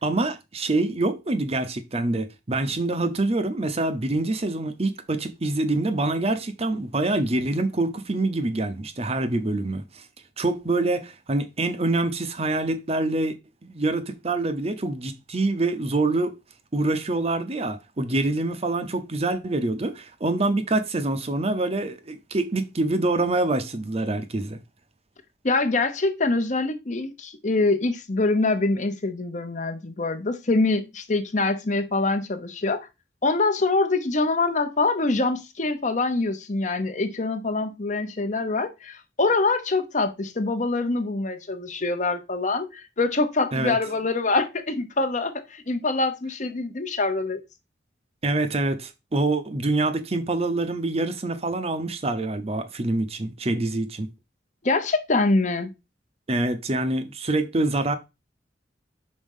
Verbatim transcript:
Ama şey yok muydu gerçekten de? Ben şimdi hatırlıyorum. Mesela birinci sezonu ilk açıp izlediğimde bana gerçekten bayağı gerilim korku filmi gibi gelmişti her bir bölümü. Çok böyle hani en önemsiz hayaletlerle, yaratıklarla bile çok ciddi ve zorlu uğraşıyorlardı ya. O gerilimi falan çok güzel veriyordu. Ondan birkaç sezon sonra böyle keklik gibi doğramaya başladılar herkese. Ya gerçekten özellikle ilk e, ilk bölümler benim en sevdiğim bölümlerdir bu arada. Sem'i işte ikna etmeye falan çalışıyor. Ondan sonra oradaki canavarlar falan böyle jumpscare falan yiyorsun yani. Ekrana falan fırlayan şeyler var. Oralar çok tatlı işte babalarını bulmaya çalışıyorlar falan. Böyle çok tatlı bir Evet. arabaları var. Impala. Impala altmış yedi değil mi Chevrolet? Evet, evet. O dünyadaki impalaların bir yarısını falan almışlar galiba film için, şey dizi için. Gerçekten mi? Evet, yani sürekli zarar